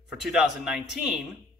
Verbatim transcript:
For two thousand nineteen,